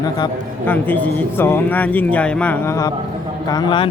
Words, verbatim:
นะครับครั้งที่สี่สิบสองงานยิ่งใหญ่มากนะครับกลางร้าน